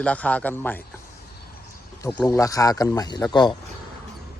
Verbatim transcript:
ราคากันใหม่ตกลงราคากันใหม่แล้วก็